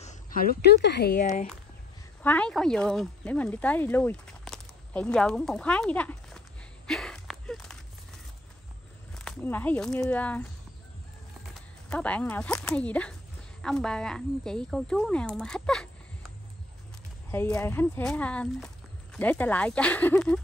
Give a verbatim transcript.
Hồi lúc trước thì khoái có vườn để mình đi tới đi lui, hiện giờ cũng còn khoái vậy đó. Nhưng mà ví dụ như có bạn nào thích hay gì đó, ông bà anh chị cô chú nào mà thích á, thì Khánh sẽ để tay lại cho.